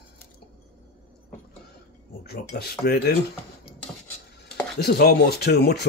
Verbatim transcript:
We'll drop that straight in. This is almost too much for